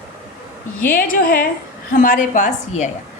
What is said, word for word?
ये जो है हमारे पास ये आया।